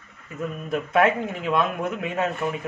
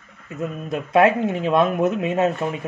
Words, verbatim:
இது இந்த பேக்கிங் நீங்கள் வாங்கும்போது மெயினாக கவனிக்கணும்.